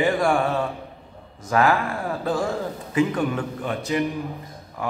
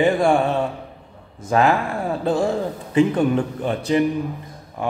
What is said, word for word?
Giá đỡ kính cường lực ở trên